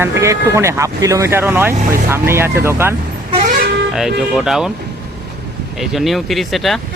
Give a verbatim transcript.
এখান থেকে একটুখানি হাফ কিলোমিটারও নয়, ওই সামনেই আছে দোকান, এই যে গোডাউন, এই যে নিউ তিরিশ এটা।